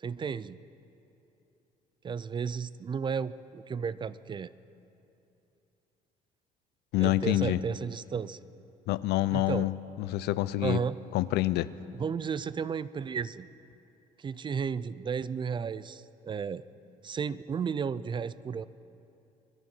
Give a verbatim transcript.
Você entende? Que às vezes não é o, o que o mercado quer. Não tem entendi. Essa, tem essa distância. Não, não, não, então, não sei se eu consegui uh-huh. compreender. Vamos dizer, você tem uma empresa que te rende dez mil reais, é, cem, um milhão de reais por ano.